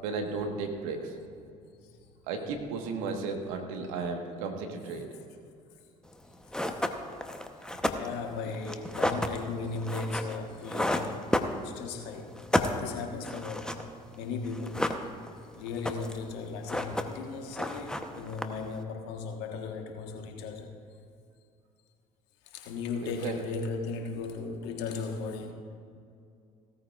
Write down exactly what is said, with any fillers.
when I don't take breaks. I keep pushing myself until I am completely drained. Yeah, by taking many breaks, uh, stress high. This happens for many people. Really is to relax. It is necessary to mind your performance of better way to go to recharge. When you take a break, then it go to recharge your body.